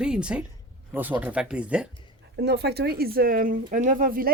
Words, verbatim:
Inside, rose water factory is there. No, factory is um, another village.